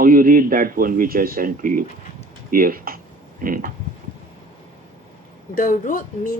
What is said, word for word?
Now you read that one which I sent to you here. Hmm. The root meaning